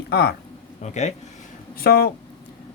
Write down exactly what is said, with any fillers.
R. Okay? So,